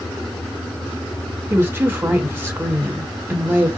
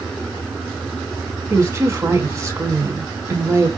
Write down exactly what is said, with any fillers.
He was too frightened to scream, and lay